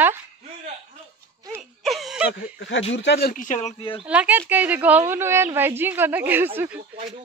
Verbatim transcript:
खजूर का जल की शक्ल थी लकेट कहीं से घूमनु एन भाई जी को ना कर सुख